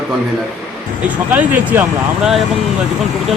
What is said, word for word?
convener এই সকালেই দেখছি আমরা আমরা এবং যখন